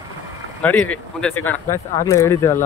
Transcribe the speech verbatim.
ನಡೀರಿ ಮುಂದೆ ಸಿಗೋಣ. ಆಗಲೇ ಹೇಳಿದ್ದೇವಲ್ಲ